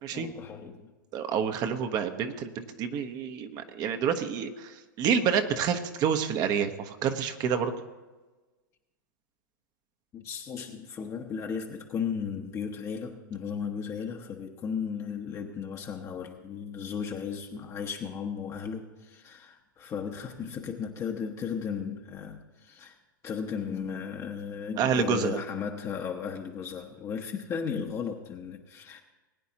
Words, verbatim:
ماشي. متخيل. او يخلفوا ب- بنت، البنت دي بي... ما- يعني دلوقتي ايه؟ ليه البنات بتخاف تتجوز في الارياف؟ ما فكرتش في كده برضو؟ بص، عشان في الغالب الأرياف بتكون بيوت عيلة، معظمها بيوت عيلة، فبيكون الابن مثلا أو الزوج عايز عايش مع أمه وأهله. فبتخاف من فكرة إنها تخدم تخدم آه، تخدم آه، اهل جوزها. غير حماتها أو أهل جوزها. والفكرة يعني الغلط إن